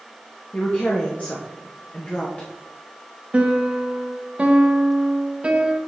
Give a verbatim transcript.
They were carrying some, and dropped.